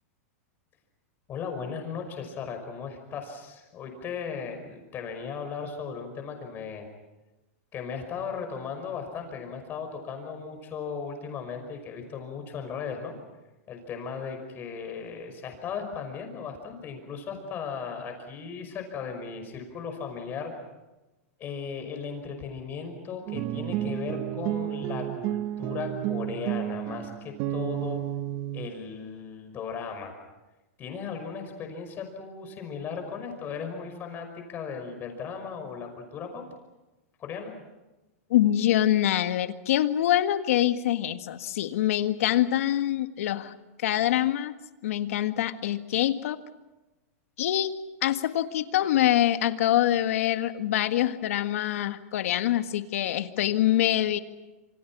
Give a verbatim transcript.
Hola, buenas noches, Sara, ¿cómo estás? Hoy te, te venía a hablar sobre un tema que me, que me ha estado retomando bastante, que me ha estado tocando mucho últimamente y que he visto mucho en redes, ¿no? El tema de que se ha estado expandiendo bastante, incluso hasta aquí cerca de mi círculo familiar, eh, el entretenimiento que tiene que ver con la cultura coreana, más que todo el dorama. ¿Tienes alguna experiencia tú similar con esto? ¿Eres muy fanática del, del drama o la cultura pop coreana? Jonalber, qué bueno que dices eso. Sí, me encantan los K-dramas, me encanta el K-pop y hace poquito me acabo de ver varios dramas coreanos, así que estoy medio